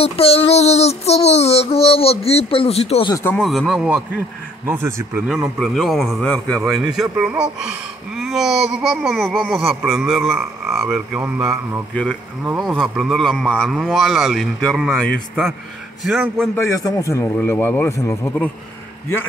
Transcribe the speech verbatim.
Peludos, estamos de nuevo aquí, pelucitos, estamos de nuevo aquí. No sé si prendió o no prendió, vamos a tener que reiniciar, pero no, nos vamos, nos vamos a prenderla, a ver qué onda, no quiere, nos vamos a prender la manual, la linterna, ahí está. Si se dan cuenta, ya estamos en los relevadores, en los otros, ya